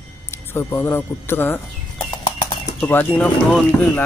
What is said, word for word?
So இப்போ வந்து நான் குத்துறேன். இப்போ பார்த்தீங்கன்னா ஃப்ளோ வந்து